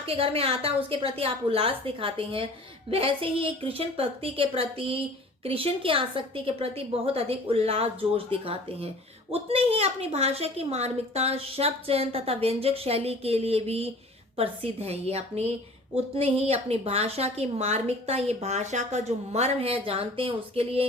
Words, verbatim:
आपके घर में आता है उसके प्रति आप उल्लास दिखाते हैं, वैसे ही एक कृष्ण भक्ति के प्रति, कृष्ण की आसक्ति के प्रति बहुत अधिक उल्लास जोश दिखाते हैं। उतने ही अपनी भाषा की मार्मिकता, शब्द चयन तथा व्यंजक शैली के लिए भी प्रसिद्ध हैं। ये अपनी उतने ही अपनी भाषा की मार्मिकता, ये भाषा का जो मर्म है जानते हैं, उसके लिए